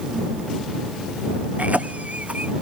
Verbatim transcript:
(no speech)